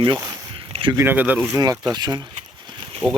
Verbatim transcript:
yok. Çünkü ne kadar uzun laktasyon o